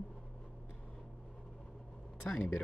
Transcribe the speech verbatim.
Tiny bit